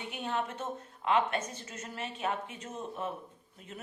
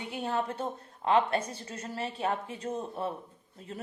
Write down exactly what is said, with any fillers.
देखिए यहाँ पे तो आप ऐसी सिचुएशन में है कि आपकी जो